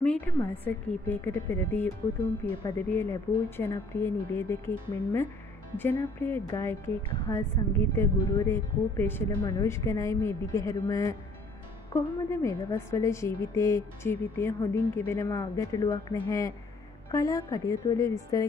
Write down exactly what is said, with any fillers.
මීට මාස කීපයකට පෙරදී උතුම් පිය පදවිය ලැබූ ජනප්‍රිය නිවේදකයෙක් මෙන්ම ජනප්‍රිය ගායකයෙක් හා සංගීත ගුරුවරයෙක් වූ පේෂල මනෝජ් ගැනයි මේ දිගහැරුම. කොහොමද මේ දවස්වල ජීවිතේ ජීවිතය හොඳින් ගෙවෙනවා ගැටලුවක් නැහැ. කලා කටයුතු වල විස්තර